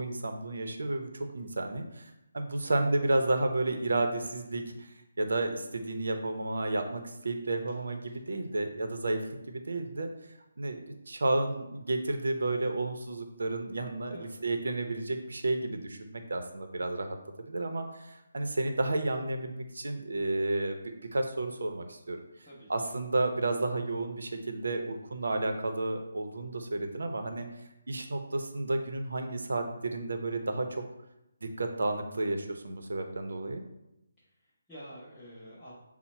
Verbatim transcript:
insan bunu yaşıyor ve bu çok insani. Hani, bu sende biraz daha böyle iradesizlik ya da istediğini yapamama, yapmak isteyip de yapamama gibi değil de ya da zayıflık gibi değil de, hani, çağın getirdiği böyle olumsuzlukların yanına Evet. listeye eklenebilecek bir şey gibi düşünmek de aslında biraz rahatlatabilir ama, hani, seni daha iyi anlayabilmek için, eee, bi birkaç soru sormak istiyorum. Tabii ki. Aslında biraz daha yoğun bir şekilde uykunla alakalı olduğunu da söyledin ama, hani, iş noktasında günün hangi saatlerinde böyle daha çok dikkat dağınıklığı yaşıyorsun bu sebepten dolayı? Ya, eee,